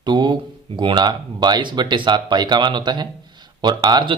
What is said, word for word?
to गुणा बाईस बट्टे सात पाई का मान होता है और आर जो